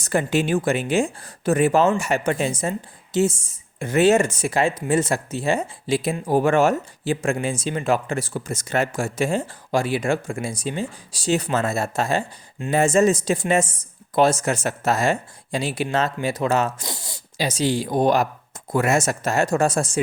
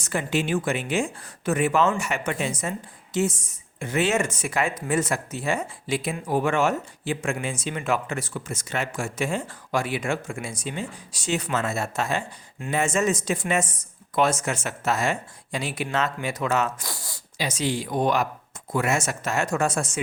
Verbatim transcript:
Continue करेंगे तो rebound hypertension की रेयर शिकायत मिल सकती है, लेकिन ओवरऑल ये प्रेगनेंसी में डॉक्टर इसको प्रिस्क्राइब करते हैं और ये ड्रग प्रेगनेंसी में सेफ माना जाता है। नेज़ल स्टिफनेस कॉज कर सकता है, यानी कि नाक में थोड़ा ऐसी वो आपको रह सकता है, थोड़ा सा